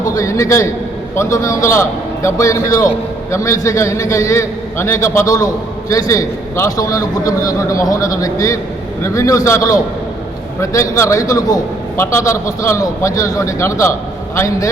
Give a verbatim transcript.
ఒక ఎన్నికై పంతొమ్మిది వందల డెబ్బై ఎనిమిదిలో ఎమ్మెల్సీగా ఎన్నికయ్యి అనేక పదవులు చేసి రాష్ట్రంలోని గుర్తింపు చెందినటువంటి మహోన్నత వ్యక్తి. రెవెన్యూ శాఖలో ప్రత్యేకంగా రైతులకు పట్టాదారు పుస్తకాలను పంచేటువంటి ఘనత ఆయనదే.